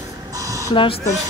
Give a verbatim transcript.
Кляштер